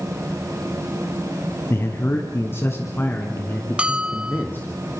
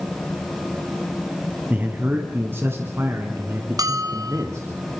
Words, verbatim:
They had heard the incessant firing and had become convinced